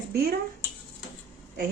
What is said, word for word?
كبيره اهي.